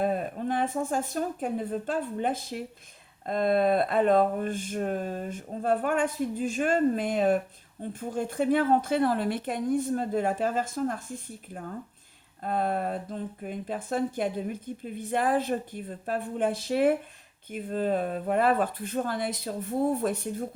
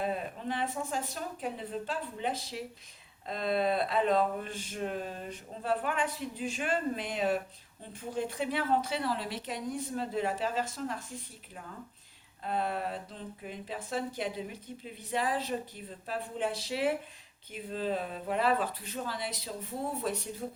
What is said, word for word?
Euh, on a la sensation qu'elle ne veut pas vous lâcher. Euh, alors, je, je, on va voir la suite du jeu, mais euh, on pourrait très bien rentrer dans le mécanisme de la perversion narcissique, là. Hein. Euh, donc, une personne qui a de multiples visages, qui ne veut pas vous lâcher, qui veut euh, voilà, avoir toujours un œil sur vous, vous essayez de vous